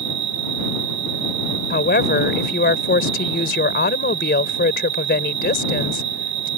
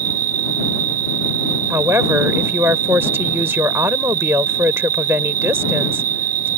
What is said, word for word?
However, if you are forced to use your automobile for a trip of any distance,